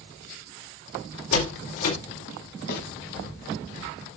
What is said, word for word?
(no speech)